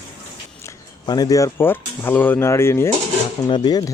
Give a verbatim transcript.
পানি দেওয়ার পর ভালোভাবে নাড়িয়ে নিয়ে ঢাকনা দিয়ে